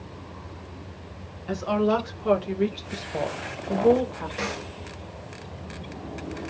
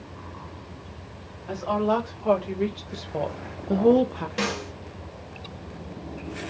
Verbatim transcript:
As our latter party reached the spot, the whole pack